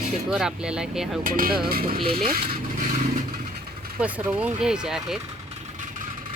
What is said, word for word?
शीटवर आपल्याला हे हळकुंड फुटलेले पसरवून घ्यायचे आहेत.